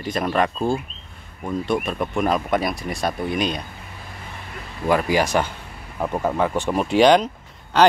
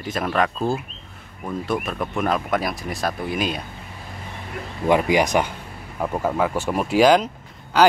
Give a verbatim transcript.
Jadi jangan ragu untuk berkebun alpukat yang jenis satu ini ya. Luar biasa alpukat Markus. Kemudian